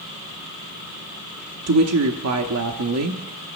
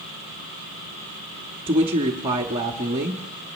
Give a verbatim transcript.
To which he replied laughingly,